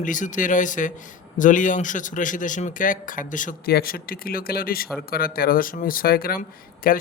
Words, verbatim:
লিচুতে রয়েছে জলীয় অংশ চুরাশি দশমিক এক, খাদ্যশক্তি একষট্টি কিলো ক্যালোরি, শর্করা তেরো দশমিক ছয় গ্রাম,